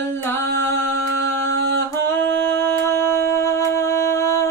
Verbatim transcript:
Allah